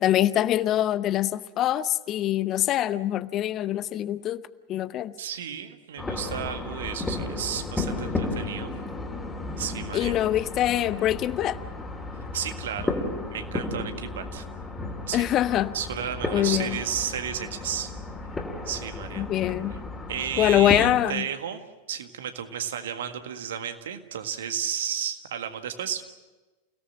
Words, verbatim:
También estás viendo The Last of Us y no sé, a lo mejor tienen alguna similitud, ¿no crees? Sí, me gusta algo de eso, sí, es bastante entretenido. Sí, ¿Y Mariana. no viste Breaking Bad? Sí, claro, me encanta Breaking Bad. Sí, es una de las Muy mejores series, bien, series hechas. Sí, Mariana. bien. Bueno, voy Eh, te a... dejo, sí, que me, to- me están llamando precisamente, entonces hablamos después.